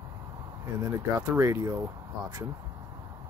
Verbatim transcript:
and then it got the radio option.